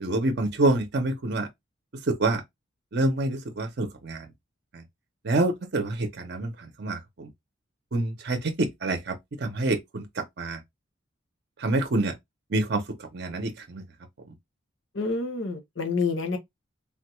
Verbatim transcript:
หรือว่ามีบางช่วงที่ทำให้คุณว่ารู้สึกว่าเริ่มไม่รู้สึกว่าสนุกกับงานอาแล้วถ้าเกิดว่าเหตุการณ์นั้นมันผ่านเข้ามาครับผมคุณใช้เทคนิคอะไรครับที่ทำให้คุณกลับมาทำให้คุณเนี่ยมีความสุขกับงานนั้นอีกครั้งหนึ่งอะครับผมอืมมันมีแน่ๆ